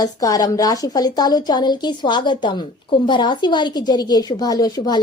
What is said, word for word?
నమస్కారం. రాశి ఫలితాలు ఛానల్ కి స్వాగతం. కుంభరాశి వారికి జరిగే శుభాలు అశుభాలు